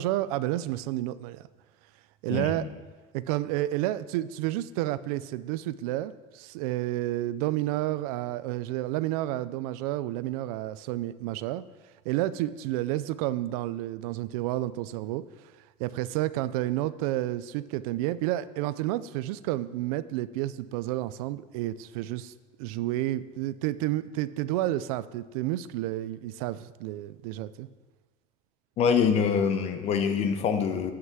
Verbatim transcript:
genre, ah ben là, je me sens d'une autre manière. Et là, mm. et comme, et, et là tu, tu veux juste te rappeler ces deux suites-là, Do mineur à, euh, je veux dire, La mineur à Do majeur ou La mineur à Sol majeur. Et là, tu, tu le laisses comme dans, le, dans un tiroir dans ton cerveau. Et après ça, quand tu as une autre euh, suite que tu aimes bien, puis là, éventuellement, tu fais juste comme mettre les pièces du puzzle ensemble et tu fais juste jouer. Tes, tes, tes, tes doigts le savent, tes, tes muscles, ils, ils savent les, déjà, tu sais. Ouais, il y a une, ouais, il y a une forme de